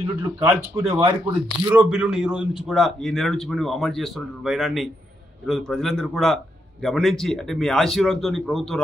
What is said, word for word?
యూనిట్లు కాల్చుకునే వారికి కూడా జీరో బిల్లును ఈ రోజు నుంచి కూడా ఈ నెల నుంచి మనం అమలు చేస్తున్న వైనాన్ని ఈరోజు ప్రజలందరూ కూడా గమనించి అంటే మీ ఆశీర్వాదంతో ప్రభుత్వం